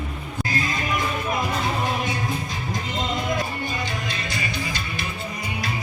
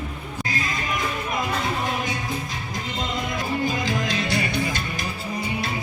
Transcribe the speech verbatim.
(no speech)